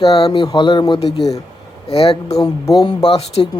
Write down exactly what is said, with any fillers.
আমি হলের মধ্যে গিয়ে একদম বোমবাস্টিক